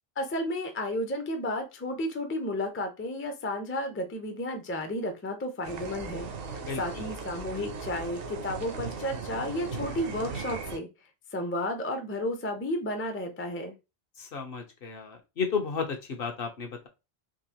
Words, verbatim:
असल में आयोजन के बाद छोटी छोटी मुलाकातें या साझा गतिविधियां जारी रखना तो फायदेमंद है। साथ बिल्कुल। ही सामूहिक चाय, किताबों पर चर्चा या छोटी वर्कशॉप से संवाद और भरोसा भी बना रहता है। समझ गया। ये तो बहुत अच्छी बात आपने बता